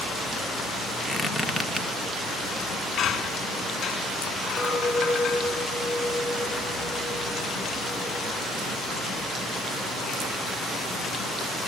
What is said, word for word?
(no speech)